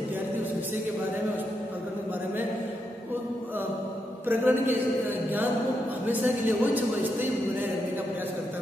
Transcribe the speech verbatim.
विद्यार्थी उस विषय के बारे में, उस प्रकरण के बारे में, प्रकरण के ज्ञान को हमेशा के लिए वो स्थायी बनाए रखने का प्रयास करता है।